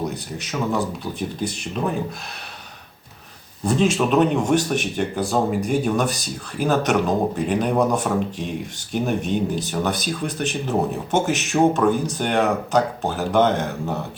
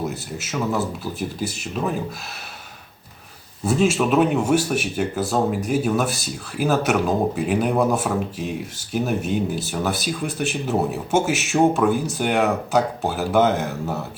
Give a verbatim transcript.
Якщо на нас будуть летіти тисячі дронів, в ніч то дронів вистачить, як казав Медведєв, на всіх. І на Тернопіль, і на Івано-Франківськ, і на Вінницю. На всіх вистачить дронів. Поки що провінція так поглядає на